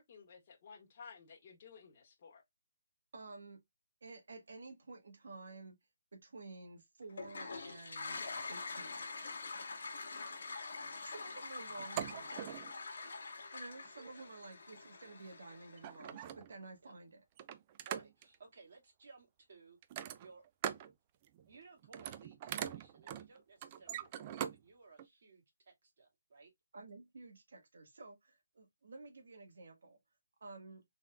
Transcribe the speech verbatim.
working with at one time that you're doing this for? Um, at, at any point in time between four and eighteen. Some of them are long. You know, some of them are like, this is going to be a diamond in the rough, but then I find it. Okay, okay, let's jump to your unicorn lead generation. And you don't necessarily know, but you are a huge texter, right? I'm a huge texter. So let me give you an example. Um,